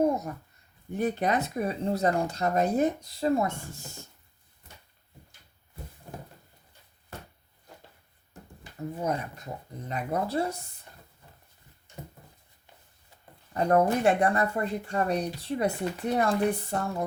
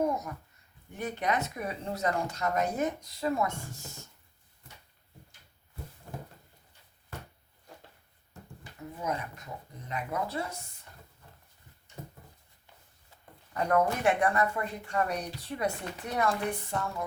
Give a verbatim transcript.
pour les cases que nous allons travailler ce mois-ci. Voilà pour la Gorgeous. Alors oui, la dernière fois que j'ai travaillé dessus, bah, c'était en décembre.